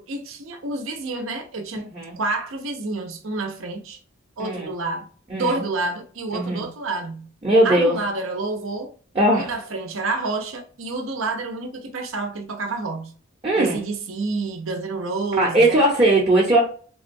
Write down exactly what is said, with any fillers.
E tinha os vizinhos, né? Eu tinha uhum. quatro vizinhos. Um na frente, outro uhum. do lado, uhum. dois do lado e o outro uhum. do outro lado. Meu a Deus. do lado era louvor, oh. o da frente era rocha e o do lado era o único que prestava, porque ele tocava rock. Hum. A C D C, Guns N' Roses. Ah, esse eu aceito, esse eu...